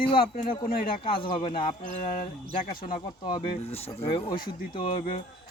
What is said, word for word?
আপনারা কোনো এটা কাজ হবে না, আপনারা দেখাশোনা করতে হবে, ওষুধ দিতে হবে,